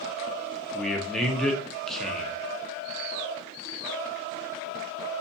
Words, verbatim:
We have named it Kane.